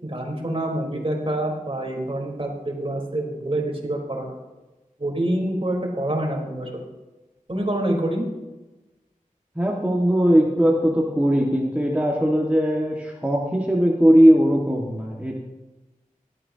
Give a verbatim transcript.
গান শোনা, মুভি দেখা বা এই ধরনের কাজ যেগুলো আছে এগুলোই বেশিরভাগ করা হয়। কোডিং খুব একটা করা হয় না বন্ধু আসলে। তুমি করো নাই কোডিং? হ্যাঁ বন্ধু, একটু একটু তো করি, কিন্তু এটা আসলে যে শখ হিসেবে করি ওরকম না।